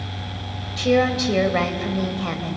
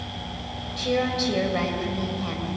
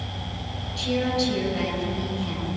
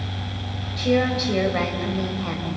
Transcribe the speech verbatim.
Cheer on cheer right from the encampment.